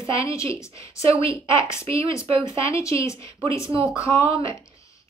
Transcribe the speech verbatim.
energies. So we experience both energies, but it's more calmer.